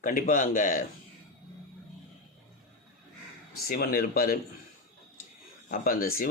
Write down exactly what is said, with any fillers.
கண்டிப்பாக அங்கே சிவன் இருப்பார். அப்போ அந்த சிவன்